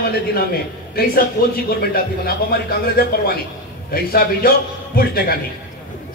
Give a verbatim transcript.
वाले दिना में कैसा कौन सी गवर्नमेंट आती, मतलब आप हमारी कांग्रेस है परवानी कैसा भी जो पूछने का नहीं।